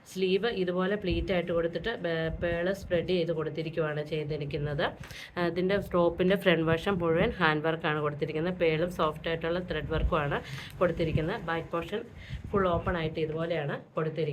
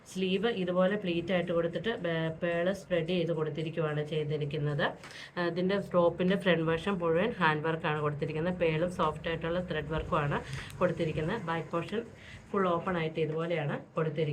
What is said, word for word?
Sleeve ഇതുപോലെ pleat ആയിട്ട് കൊടുത്തിട്ട് പേള് സ്പ്രെഡ് ചെയ്ത് കൊടുത്തിരിക്കുകയാണ് ചെയ്തിരിക്കുന്നത്. ഇതിൻ്റെ ടോപ്പിൻ്റെ ഫ്രണ്ട് വശം മുഴുവൻ ഹാൻഡ് വർക്കാണ് കൊടുത്തിരിക്കുന്നത്. പേളും സോഫ്റ്റ് ആയിട്ടുള്ള ത്രെഡ് വർക്കുമാണ് കൊടുത്തിരിക്കുന്നത്. ബാക്ക് പോർഷൻ ഫുൾ ഓപ്പൺ ആയിട്ട് ഇതുപോലെയാണ് കൊടുത്തിരിക്കുന്നത്.